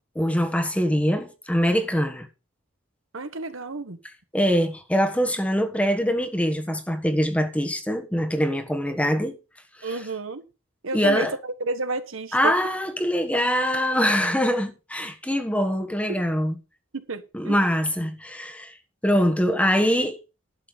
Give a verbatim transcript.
Hoje é uma parceria americana. Ai, que legal. É, ela funciona no prédio da minha igreja. Eu faço parte da Igreja Batista, aqui na minha comunidade. Uhum. Eu E também ela sou da Igreja Batista. ah, que legal! Que bom, que legal. Massa. Pronto, aí